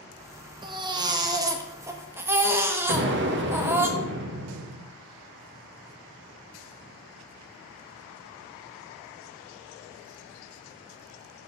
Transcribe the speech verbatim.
(no speech)